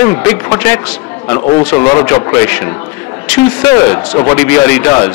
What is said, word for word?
Big projects and also a lot of job creation. Two-thirds of what E B R D does